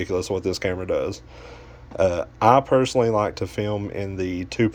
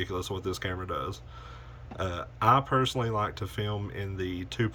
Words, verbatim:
Ridiculous what this camera does. Uh, I personally like to film in the two